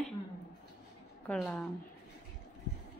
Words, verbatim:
കൊള്ളാം.